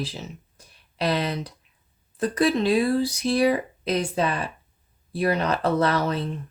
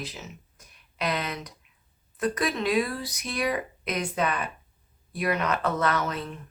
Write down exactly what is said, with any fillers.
And the good news here is that you're not allowing